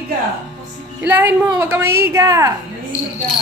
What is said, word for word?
Hilahin mo, huwag ka maiiga.